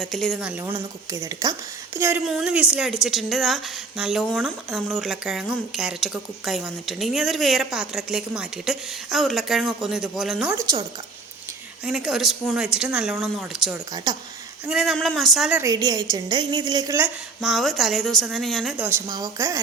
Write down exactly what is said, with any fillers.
ഇത് നല്ലോണം ഒന്ന് കുക്ക് ചെയ്തെടുക്കാം. അപ്പോൾ ഞാൻ ഒരു മൂന്ന് വിസിൽ അടിച്ചിട്ടുണ്ട്. ഇതാ നല്ലോണം നമ്മൾ ഉരുളക്കിഴങ്ങും ക്യാരറ്റൊക്കെ കുക്കായി വന്നിട്ടുണ്ട്. ഇനി അതൊരു വേറെ പാത്രത്തിലേക്ക് മാറ്റിയിട്ട് ആ ഉരുളക്കിഴങ്ങൊക്കെ ഒന്ന് ഇതുപോലെ ഒന്ന് ഉടച്ചു കൊടുക്കാം. അങ്ങനെയൊക്കെ ഒരു സ്പൂൺ വെച്ചിട്ട് നല്ലോണം ഒന്ന് ഉടച്ചു കൊടുക്കാം കേട്ടോ. അങ്ങനെ നമ്മൾ മസാല റെഡി ആയിട്ടുണ്ട്. ഇനി ഇതിലേക്കുള്ള മാവ് തലേദിവസം തന്നെ ഞാൻ ദോശമാവൊക്കെ